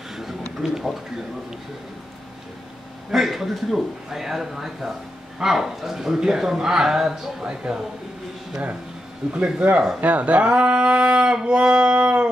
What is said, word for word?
Hey, wat did you do? I added an icon. How? Oh, you clicked on add icon. There. You clicked there? Yeah, there. Ah, wow!